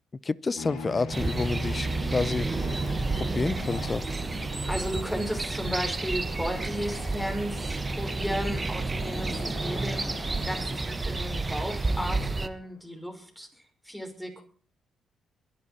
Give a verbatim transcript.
Gibt es dann für Atemübungen, die ich quasi probieren könnte? Also, du könntest zum Beispiel Bodyscans probieren, autonomes Training, ganz tief in den Bauch atmen, die Luft vier Sek